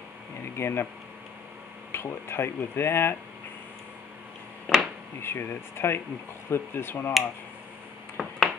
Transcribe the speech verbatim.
And again, I pull it tight with that. Make sure that's tight and clip this one off.